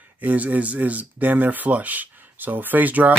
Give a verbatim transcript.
is is is damn near flush. So face drop,